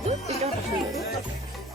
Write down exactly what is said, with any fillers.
এটা